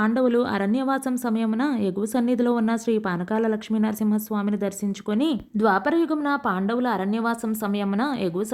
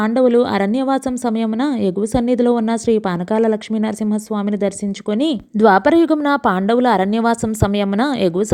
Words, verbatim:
పాండవులు అరణ్యవాసం సమయమున ఎగువ సన్నిధిలో ఉన్న శ్రీ పానకాల లక్ష్మీనరసింహస్వామిని దర్శించుకొని ద్వాపరయుగమున పాండవుల అరణ్యవాసం సమయమున ఎగువ